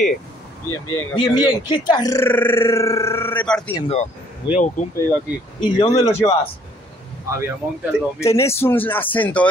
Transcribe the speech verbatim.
Bien, bien. Bien, bien. ¿Qué estás repartiendo? Voy a buscar un pedido aquí. ¿Y de dónde lo llevas? A Viamonte al dos mil. Tenés un acento